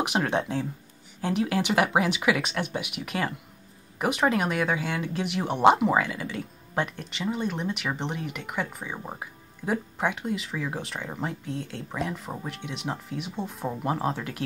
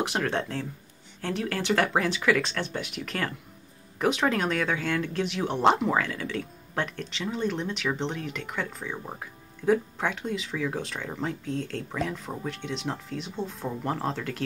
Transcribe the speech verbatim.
books under that name, and you answer that brand's critics as best you can. Ghostwriting, on the other hand, gives you a lot more anonymity, but it generally limits your ability to take credit for your work. A good practical use for your ghostwriter might be a brand for which it is not feasible for one author to keep